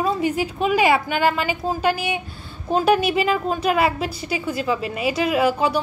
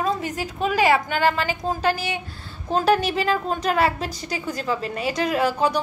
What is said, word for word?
Home visit করলে আপনারা মানে কোনটা নিয়ে কোনটা নেবেন আর কোনটা রাখবেন সেটাই খুঁজে পাবেন না। এটার কদম